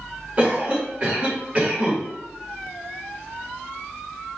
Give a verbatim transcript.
(no speech)